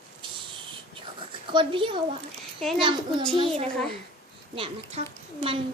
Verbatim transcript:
คนพี่เขาอะแนะนำกุชชี่นะคะเนี่ยมันทักมัน